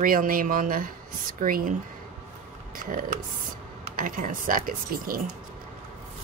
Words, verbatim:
real name on the screen because I kind of suck at speaking.